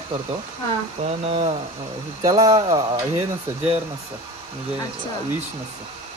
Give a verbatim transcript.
करतो पण त्याला हे नसतं, जेर नसतं, म्हणजे विष नसतं.